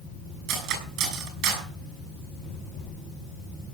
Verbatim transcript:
(no speech)